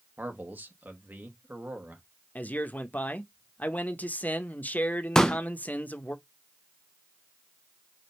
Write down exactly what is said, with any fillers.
Marvels of the Aurora. As years went by, I went into sin and shared in the common sins of work.